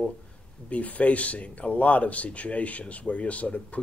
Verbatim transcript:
be facing a lot of situations where you're sort of